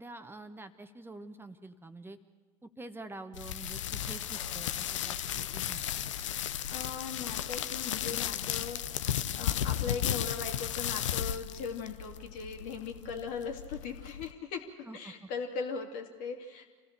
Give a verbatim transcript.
त्या अ, नात्याशी जोडून सांगशील का? म्हणजे कुठे जडावलं, म्हणजे कुठे चुकलं असं त्याबद्दल काही सांगशील का? अ, नात्याची म्हणजे नातं अ, आपलं एक नवरा-बायकोचं नातं जे म्हणतो, की जे नेहमी कलहल असतं तिथे. हो, हो, हो. कलकल होत असते.